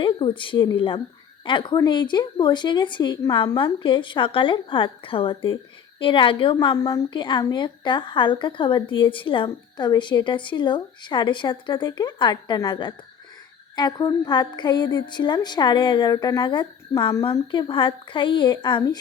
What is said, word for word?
গুছিয়ে নিলাম। এখন এই যে বসে গেছি মাম্মামকে সকালের ভাত খাওয়াতে। এর আগেও মাম্মামকে আমি একটা হালকা খাবার দিয়েছিলাম, তবে সেটা ছিল সাড়ে সাতটা থেকে আটটা নাগাদ। এখন ভাত খাইয়ে দিচ্ছিলাম সাড়ে এগারোটা নাগাদ। মাম্মামকে ভাত খাইয়ে আমি